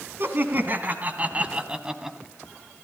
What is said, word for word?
(no speech)